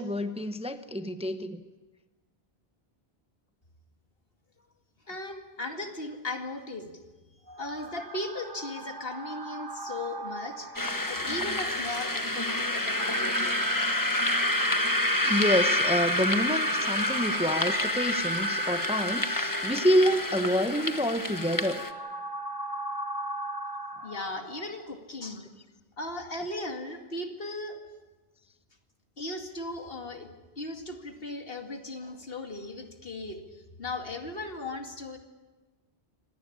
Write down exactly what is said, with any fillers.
world feels like irritating. And another thing I noticed uh, is that people chase a convenience so much that even a small effort feels like a failure. Yes, uh, the moment something requires the patience or time, we feel like avoiding it altogether. Yeah, even in cooking. Uh, earlier, people used to uh, used to prepare everything slowly with care. Now everyone wants to